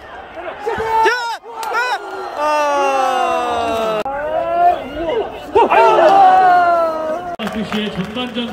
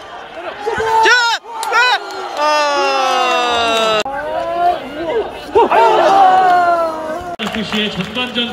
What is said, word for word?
아! 전반전